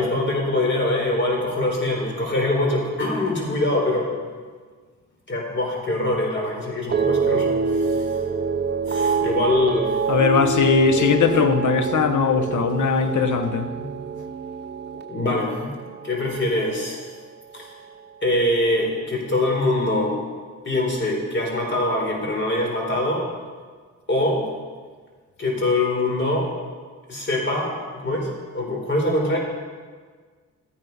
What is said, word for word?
no tengo poco dinero, eh, igual cojo los cien, pues cogeré mucho, mucho cuidado, pero... Qué, buah, qué horror, eh, la verdad que sí que es un poco asqueroso. Igual... A ver, va, si, siguiente pregunta, que esta no me ha gustado, una interesante. Vale, ¿qué prefieres? Eh, ¿que todo el mundo piense que has matado a alguien pero no lo hayas matado? ¿O que todo el mundo sepa... ¿Cómo es? ¿Cuál es la contraria?